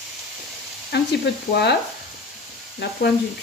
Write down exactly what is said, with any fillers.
Un petit peu de poivre, la pointe d'une